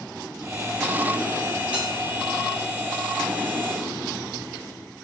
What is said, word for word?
(no speech)